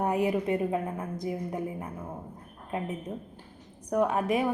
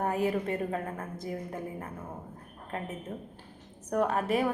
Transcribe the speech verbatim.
ಏರುಪೇರುಗಳನ್ನ ನನ್ನ ಜೀವನದಲ್ಲಿ ನಾನು ಕಂಡಿದ್ದು. ಸೊ ಅದೇ